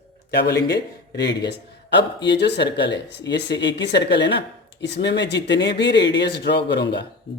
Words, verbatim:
क्या बोलेंगे, रेडियस। अब ये जो सर्कल है, ये एक ही सर्कल है ना, इसमें मैं जितने भी रेडियस ड्रॉ करूँगा,